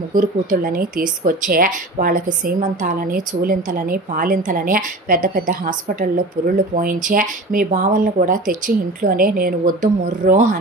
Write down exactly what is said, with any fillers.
ముగ్గురు కూతుళ్ళని తీసుకొచ్చే వాళ్ళకి సీమంతాలని చూలింతలని పాలింతలని పెద్ద పెద్ద హాస్పిటల్లో పురుళ్ళు పోయించే మీ బావలను కూడా తెచ్చి ఇంట్లోనే నేను వద్దు మొర్రో